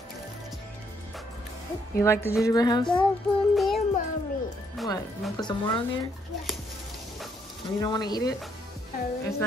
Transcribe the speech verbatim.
You like the gingerbread house? No, put more, Mommy. What? You want to put some more on there? Yeah. You don't want to eat it? Um, it's not